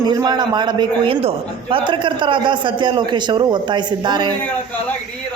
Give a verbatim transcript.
ನಿರ್ಮಾಣ ಮಾಡಬೇಕು ಎಂದು ಪತ್ರಕರ್ತರಾದ ಸತ್ಯ ಲೋಕೇಶ್ ಅವರು ಒತ್ತಾಯಿಸಿದ್ದಾರೆ.